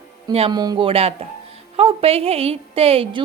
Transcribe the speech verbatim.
ñamongorata. Ha upéi he'i teju